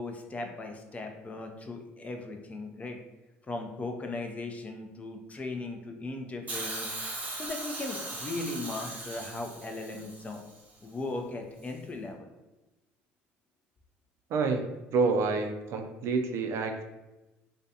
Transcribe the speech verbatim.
go step by step uh, through everything, right? From tokenization to training to interference, so that we can really master how L L Ms uh, work at entry level. Hi, bro, I completely agree.